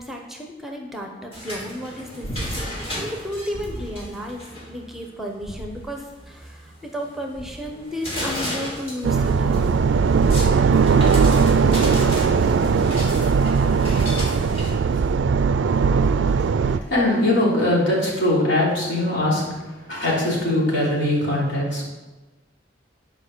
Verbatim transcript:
It's actually correct data beyond what is necessary. And we don't even realize we give permission because without permission, this unable to use it. And you know, uh, that's true. Apps, you know, ask access to gallery, contacts,